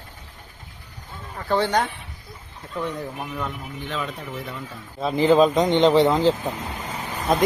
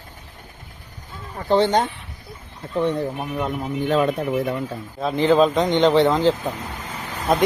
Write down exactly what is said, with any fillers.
అక్క పోయిందా? అక్క పోయింది. మమ్మీ వాళ్ళ మమ్మీ నీళ్ళ పడితే అటు పోయిదామంటాను. నీళ్ళు పడతాను నీళ్ళ పోయిదామని చెప్తాను.